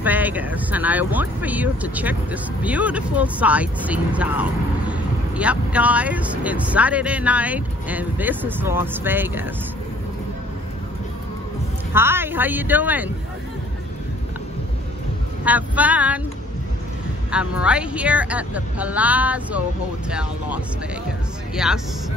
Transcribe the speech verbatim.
Vegas, and I want for you to check this beautiful sightseeing town. Yep guys, it's Saturday night and this is Las Vegas. Hi, how you doing? Have fun. I'm right here at the Palazzo Hotel, Las Vegas. Yes.